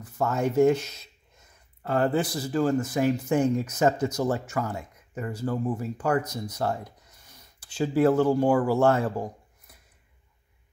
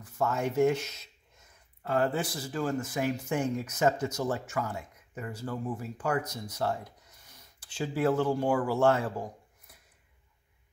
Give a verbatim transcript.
five-ish. Uh, this is doing the same thing, except it's electronic. There's no moving parts inside. Should be a little more reliable.